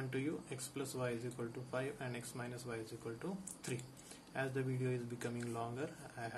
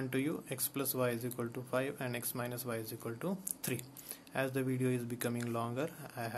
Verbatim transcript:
to you x plus y is equal to five and x minus y is equal to three. As the video is becoming longer, I have